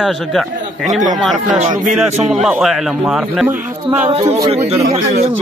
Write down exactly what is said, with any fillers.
حاجه كاع يعني ما عرفناش شنو بيناتهم، الله اعلم. ما عرفنا ما عرفتهمش.